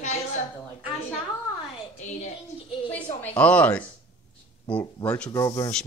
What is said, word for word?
Get something like that. I'm not. Eat it. Please don't make it. All right. Well, Rachel, go over there and